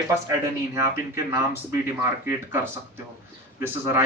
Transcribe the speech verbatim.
पास adenine है, आप इनके नाम से भी डिमार्केट कर सकते हो। This is